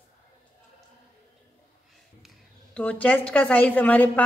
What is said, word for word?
तो चेस्ट का साइज हमारे पास